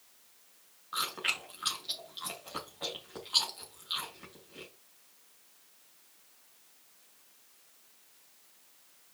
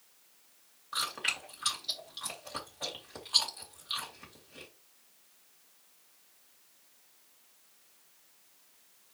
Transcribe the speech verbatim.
(no speech)